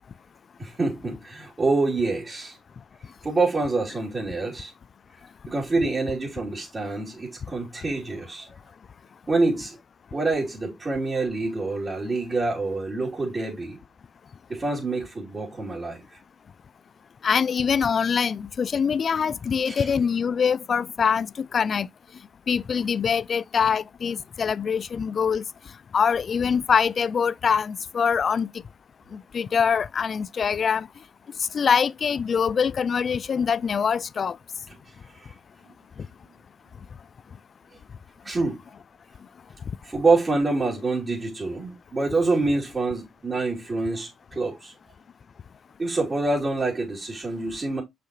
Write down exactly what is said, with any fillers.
Oh, yes. Football fans are something else. You can feel the energy from the stands. It's contagious. When it's Whether it's the Premier League or La Liga or a local derby, the fans make football come alive. And even online, social media has created a new way for fans to connect. People debated tactics, celebration goals, or even fight about transfer on Tik Twitter and Instagram. It's like a global conversation that never stops. True, football fandom has gone digital, but it also means fans now influence clubs. If supporters don't like a decision, you see